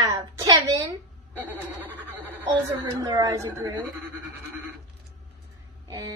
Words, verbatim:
have Kevin, also from the Rise of Gru.